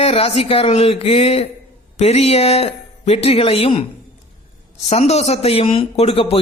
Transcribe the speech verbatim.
ராசிக்காரர்களுக்கு பெரிய வெற்றிகளையும் சந்தோஷத்தையும் கொடுக்க போகிறது.